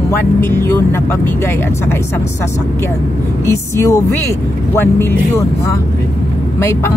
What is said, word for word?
one million na pamigay at saka isang sasakyan. S U V, one million, ha? May pang